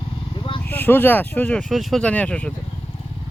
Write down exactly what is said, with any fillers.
সোজা সোজা সোজা নিয়ে আসো সোজা।